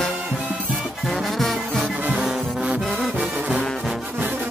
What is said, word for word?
(no speech)